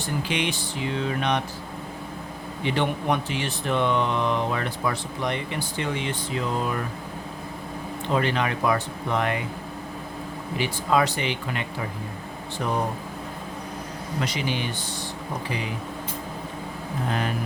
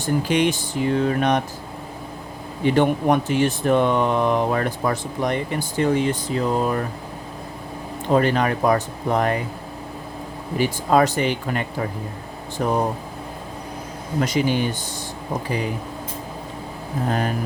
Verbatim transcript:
In case you're not you don't want to use the wireless power supply, you can still use your ordinary power supply with its R C A connector here. So the machine is okay, and